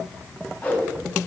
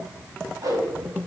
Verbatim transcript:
(no speech)